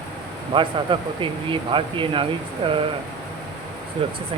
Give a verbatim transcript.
भारत शाखा खोते हुए भारतीय नागरिक सुरक्षा